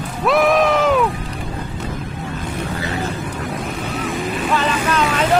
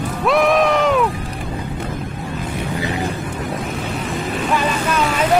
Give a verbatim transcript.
Woo! Wala ka, idol!